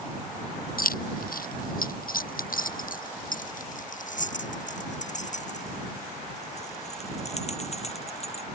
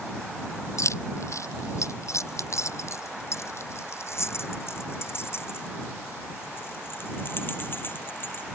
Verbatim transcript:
(no speech)